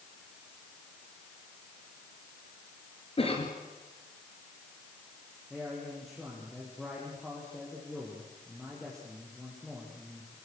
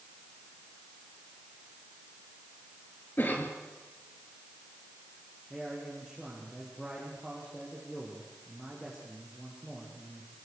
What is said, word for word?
They are again enshrined, as bright and polished as of yore, in my destiny, once more in music.